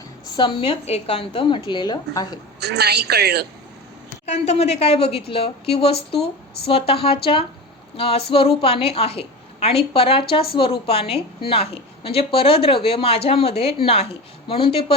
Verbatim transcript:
सम्यक एकांत म्हटलेलं आहे. नाही कळलं. एकांतमध्ये काय बघितलं की वस्तू स्वतःच्या स्वरूपाने आहे आणि पराच्या स्वरूपाने नाही. म्हणजे परद्रव्य माझ्यामध्ये नाही म्हणून ते